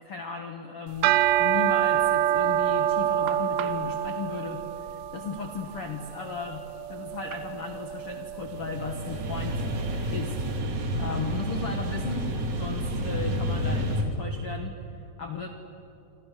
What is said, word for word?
keine Ahnung, ähm, niemals jetzt irgendwie tiefere Sachen mit dem besprechen würde. Das sind trotzdem Friends, aber das ist halt einfach ein anderes Verständnis kulturell, was ein Freund ist. Ähm, das muss man einfach wissen, sonst äh, kann man da etwas enttäuscht werden. Aber